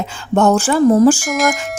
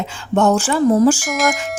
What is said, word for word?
бауыржан момышұлы